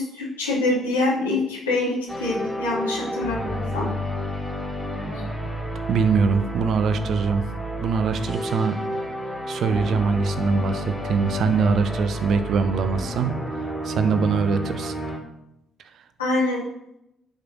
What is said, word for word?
Türkçedir diyen ilk beylikti, yanlış hatırlamıyorsam. Bilmiyorum, bunu araştıracağım. Bunu araştırıp sana söyleyeceğim hangisinden bahsettiğini. Sen de araştırırsın, belki ben bulamazsam. Sen de bana öğretirsin. Aynen.